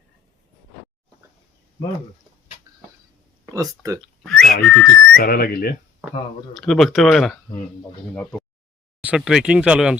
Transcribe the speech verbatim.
मस्त. आई तिथे चरायला गेली आहे. बघते बघा ना. ट्रेकिंग चालू आहे आमचं.